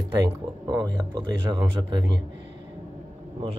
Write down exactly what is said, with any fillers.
pękło. No ja podejrzewam, że pewnie może